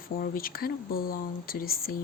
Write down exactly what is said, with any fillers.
before, which kind of belong to the same